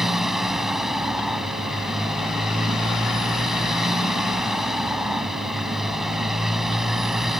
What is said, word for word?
(no speech)